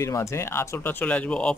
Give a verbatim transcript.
মাঝে আঁচলটা চলে আসবে অফ